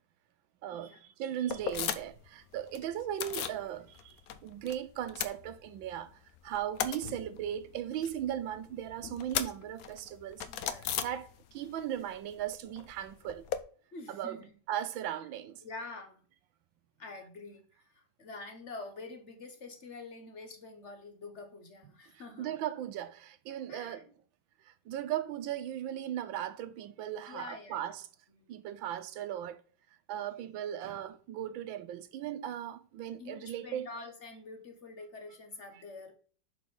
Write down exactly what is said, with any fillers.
uh, Children's Day is there. So it is a very uh, great concept of India. How we celebrate every single month. There are so many number of festivals that keep on reminding us to be thankful about our surroundings. Yeah, I agree. The, and the very biggest festival in West Bengal is Durga Puja. Durga Puja, even uh, Durga Puja, usually in Navratri, people Yeah, have yeah. fast. People fast a lot. Uh, people uh, go to temples. Even uh, when Huge related, pandals and beautiful decorations are there.